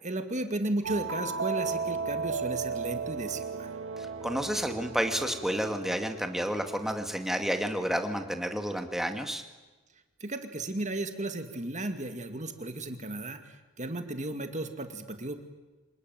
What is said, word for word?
El apoyo depende mucho de cada escuela, así que el cambio suele ser lento y desigual. ¿Conoces algún país o escuela donde hayan cambiado la forma de enseñar y hayan logrado mantenerlo durante años? Fíjate que sí, mira, hay escuelas en Finlandia y algunos colegios en Canadá que han mantenido métodos participativos